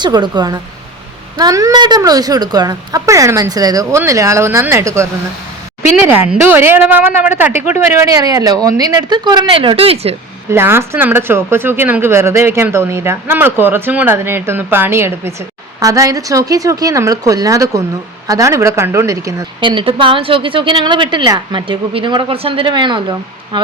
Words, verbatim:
ഒഴിച്ചു കൊടുക്കുകയാണ്. നന്നായിട്ട് നമ്മൾ ഒഴിച്ചു കൊടുക്കുകയാണ്. അപ്പോഴാണ് മനസ്സിലായത് ഒന്നിലെ അളവ് നന്നായിട്ട് കുറഞ്ഞത്. പിന്നെ രണ്ടും ഒരേ അളവാവാൻ നമ്മുടെ തട്ടിക്കൂട്ട് പരിപാടി അറിയാമല്ലോ. ഒന്നിനെടുത്ത് കുറഞ്ഞതിലോട്ട് ഒഴിച്ച് ലാസ്റ്റ് നമ്മുടെ ചോക്കോ ചോക്കി നമുക്ക് വെറുതെ വെക്കാൻ തോന്നിയില്ല. നമ്മൾ കുറച്ചും കൂടെ അതിനായിട്ടൊന്ന് പണിയെടുപ്പിച്ച്, അതായത് ചോക്കി ചോക്കിയെ നമ്മൾ കൊല്ലാതെ കൊന്നു. അതാണ് ഇവിടെ കണ്ടുകൊണ്ടിരിക്കുന്നത്. എന്നിട്ട് പാവം ചോക്കി ചോക്കി ഞങ്ങൾ വിട്ടില്ല. മറ്റേ കുപ്പിയിലും കൂടെ കുറച്ച് എന്തെങ്കിലും വേണമല്ലോ.